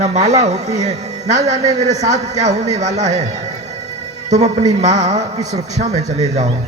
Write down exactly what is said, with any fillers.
माला होती है, ना जाने मेरे साथ क्या होने वाला है। तुम अपनी माँ की सुरक्षा में चले जाओ।